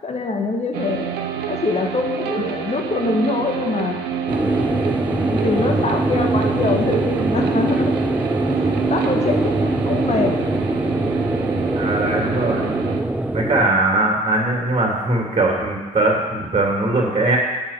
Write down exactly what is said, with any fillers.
Có lẽ là nó như thế, nó chỉ là công cụ để giúp cho mình thôi, nhưng mà đừng có xạo keo quá nhiều thì tắt không chết, không mệt. À, đấy, đúng rồi. Với cả à, nhưng, nhưng mà kiểu tớ tớ muốn dùng cái